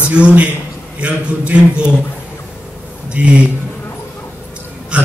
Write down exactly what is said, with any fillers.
e al contempo di